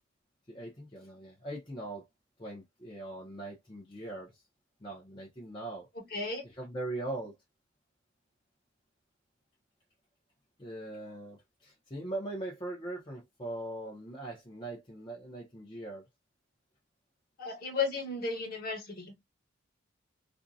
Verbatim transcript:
See, eighteen, yeah, no, yeah, eighteen or twenty or nineteen years. No, nineteen, no. Okay. They have very old. Yeah. See, my, my, my first girlfriend for, I think, nineteen, ni- nineteen years. Uh, it was in the university.